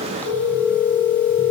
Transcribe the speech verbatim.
(no speech)